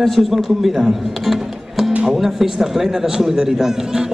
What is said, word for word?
Si us vol convidar a una festa plena de solidaritat.